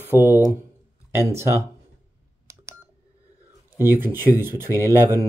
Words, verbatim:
four, enter, and you can choose between eleven